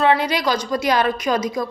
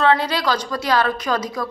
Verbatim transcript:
ଶୁଣାଣିରେ ଗଜପତି ଆରକ୍ଷୀ ଅଧିକ୍ଷକ